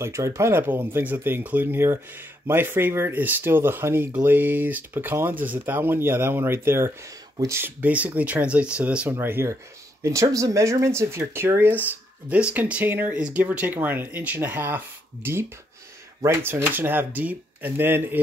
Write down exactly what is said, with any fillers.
like dried pineapple and things that they include in here. My favorite is still the honey glazed pecans. Is it that one? Yeah, that one right there, which basically translates to this one right here. In terms of measurements, if you're curious, this container is give or take around an inch and a half deep, right? So an inch and a half deep, and then it